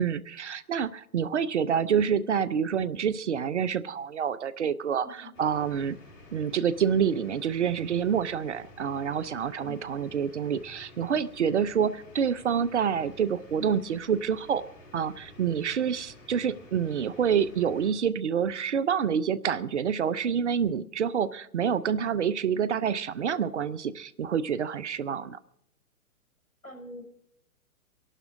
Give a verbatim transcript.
嗯，那你会觉得就是在比如说你之前认识朋友的这个，嗯嗯，这个经历里面，就是认识这些陌生人，嗯，然后想要成为朋友这些经历，你会觉得说对方在这个活动结束之后，啊，你是喜就是你会有一些比如说失望的一些感觉的时候，是因为你之后没有跟他维持一个大概什么样的关系，你会觉得很失望呢？嗯。